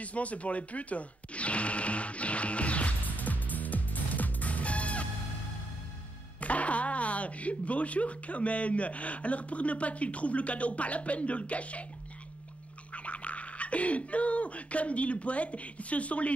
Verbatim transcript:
C'est pour les putes. Ah, bonjour Carmen. Alors pour ne pas qu'il trouve le cadeau, pas la peine de le cacher. Non, comme dit le poète, ce sont les